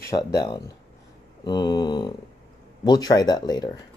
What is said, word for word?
shut down. Mm, we'll try that later.